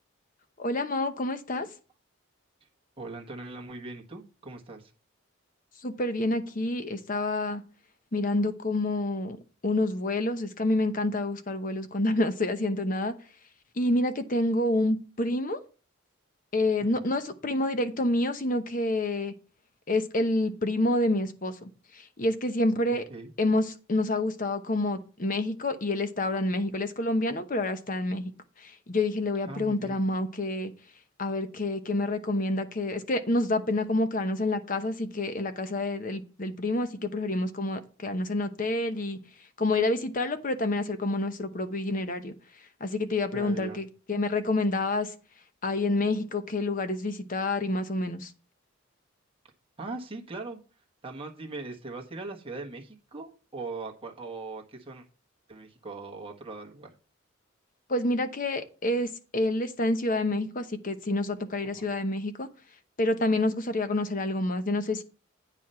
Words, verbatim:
Hola Mao, ¿cómo estás? Hola Antonella, muy bien. ¿Y tú? ¿Cómo estás? Súper bien aquí. Estaba mirando como unos vuelos. Es que a mí me encanta buscar vuelos cuando no estoy haciendo nada. Y mira que tengo un primo. Eh, no, no es un primo directo mío, sino que es el primo de mi esposo. Y es que Ok, siempre hemos, nos ha gustado como México y él está ahora en México. Él es colombiano, pero ahora está en México. Y yo dije, le voy a ah, muy preguntar a bien. Mau que, a ver qué, qué me recomienda. Que, es que nos da pena como quedarnos en la casa, así que en la casa de- del, del primo, así que preferimos como quedarnos en hotel y como ir a visitarlo, pero también hacer como nuestro propio itinerario. Así que te iba a Ya, preguntar ya. qué, qué me recomendabas ahí en México, qué lugares visitar y más o menos. Ah, sí, claro. Nada más dime, este, ¿vas a ir a la Ciudad de México o a, cua- o a qué zona de México o a otro lugar? Pues mira que es, él está en Ciudad de México, así que sí nos va a tocar ir a Ajá. Ciudad de México, pero también nos gustaría conocer algo más. Yo no sé si